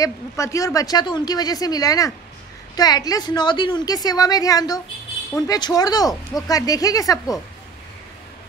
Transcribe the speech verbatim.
पति और बच्चा तो उनकी वजह से मिला है ना, तो एटलीस्ट नौ दिन उनके सेवा में ध्यान दो, उन पे छोड़ दो, वो कर देखेंगे सबको।